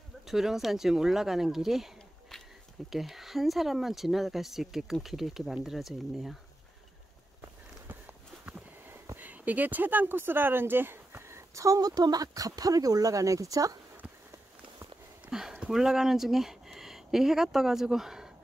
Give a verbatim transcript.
조령산 지금 올라가는 길이 이렇게 한 사람만 지나갈 수 있게끔 길이 이렇게 만들어져 있네요. 이게 최단 코스라 그런지 처음부터 막 가파르게 올라가네, 그쵸? 올라가는 중에 이 해가 떠가지고